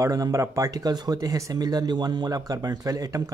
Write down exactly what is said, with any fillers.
बड़ा number of particles होते हैं। Similarly one mole of carbon twelve atom